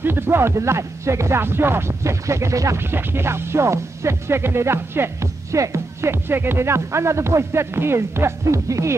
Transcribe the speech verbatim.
to the broad delight. Check it out, y'all. Check, checking it out, check it out, y'all. Check, checking it out, check, check, check, checking it out. Another voice that is that to your ear.